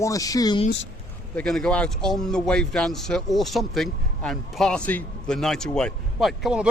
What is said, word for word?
One assumes they're going to go out on the Wave Dancer or something and party the night away. Right, come on,